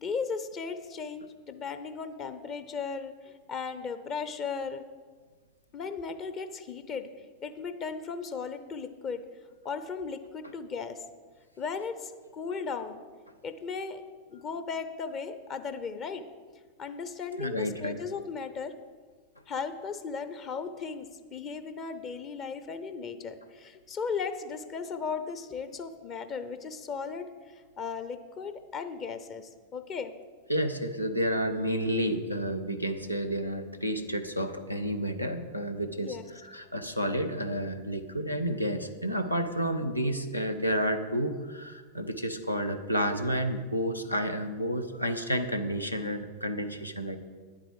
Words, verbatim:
These states change depending on temperature and uh, pressure. When matter gets heated, it may turn from solid to liquid or from liquid to gas. When it's cooled down, it may go back the way other way, right? Understanding the Right, right. stages of matter help us learn how things behave in our daily life and in nature. So let's discuss about the states of matter, which is solid, uh, liquid and gases. Okay. Yes, yes, uh, there are mainly, uh, we can say there are three states of any matter, uh, which is Yes. a solid, uh, liquid, and gas. And apart from these, uh, there are two, uh, which is called a plasma and Bose, I, Bose Einstein condition, condensation, like.